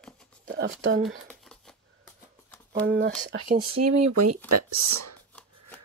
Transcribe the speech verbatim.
that I've done on this. I can see wee white bits